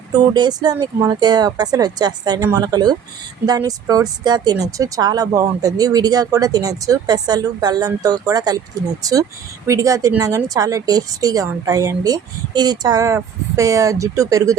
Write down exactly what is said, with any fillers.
Two డేస్లో మీకు మొలక పెసలు వచ్చేస్తాయండి మొలకలు. దాన్ని స్ప్రౌట్స్గా తినచ్చు, చాలా బాగుంటుంది. విడిగా కూడా తినచ్చు, పెసలు బెల్లంతో కూడా కలిపి తినచ్చు. విడిగా తిన్నా కానీ చాలా టేస్టీగా ఉంటాయండి. ఇది చాలా జుట్టు పెరుగుదల